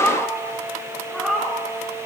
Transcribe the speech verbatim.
(no speech)